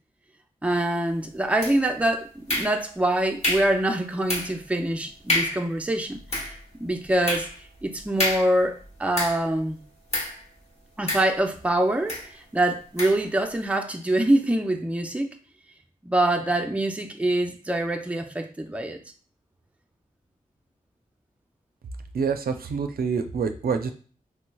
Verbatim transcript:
And I think that, that that's why we are not going to finish this conversation, because it's more um, a fight of power that really doesn't have to do anything with music, but that music is directly affected by it. Yes, absolutely. What, what you